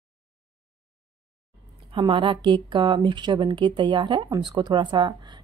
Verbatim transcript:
हमारा केक का मिक्सचर बनके तैयार है। हम इसको थोड़ा सा